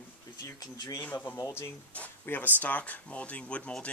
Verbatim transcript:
If you can dream of a molding, we have a stock molding, wood molding.